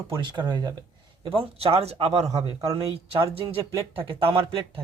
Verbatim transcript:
পরিষ্কার হয়ে যাবে এবং চার্জ আবার হবে, কারণ এই চার্জিং যে প্লেট থাকে, তামার প্লেট থাকে,